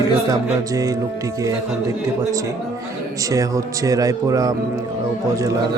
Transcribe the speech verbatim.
ভিডিওতে আমরা যে লোকটিকে এখন দেখতে পাচ্ছি সে হচ্ছে রায়পুরা উপজেলার